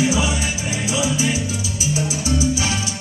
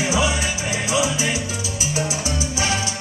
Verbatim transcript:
(no speech)